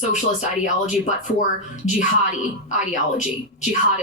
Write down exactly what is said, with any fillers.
socialist ideology, but for jihadi ideology, jihadist